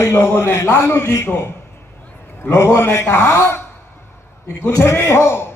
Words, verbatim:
लोगों ने, लालू जी को लोगों ने कहा कि कुछ भी हो